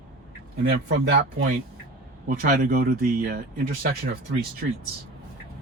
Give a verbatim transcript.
And then from that point, we'll try to go to the uh, intersection of three streets.